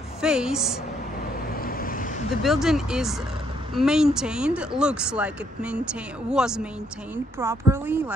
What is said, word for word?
face. The building is maintained, looks like it maintain was maintained properly.